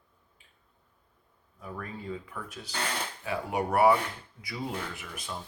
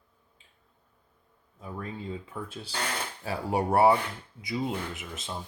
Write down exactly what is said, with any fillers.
a ring you would purchase at La Rogue Jewelers or something.